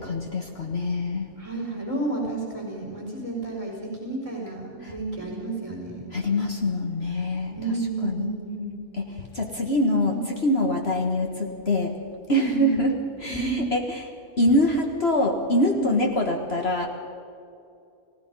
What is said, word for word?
感じですかね。はい、ローマは確かに街全体が遺跡みたいな雰囲気ありますよね。ありますもんね。確かに。え、じゃあ次の次の話題に移ってえ、犬派と犬と猫だったら